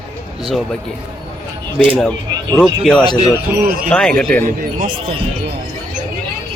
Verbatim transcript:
જો બાકી બે ના રૂપ કેવા છે જો કાંઈ ઘટે નહીં મસ્ત